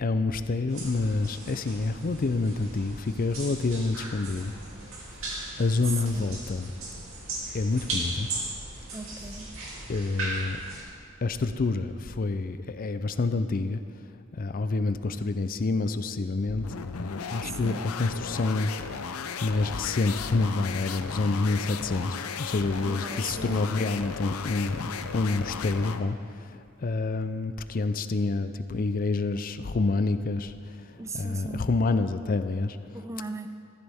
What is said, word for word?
É um mosteiro, mas é assim, é relativamente antigo, fica relativamente escondido. A zona à volta é muito bonita. Okay. Uh, a estrutura foi, é bastante antiga, uh, obviamente construída em cima, sucessivamente. Acho que a construção mais recente que não vai era dos anos mil e setecentos, ou seja, que se tornou realmente um, um, um mosteiro, bom, uh, porque antes tinha tipo, igrejas românicas, uh, romanas até, aliás.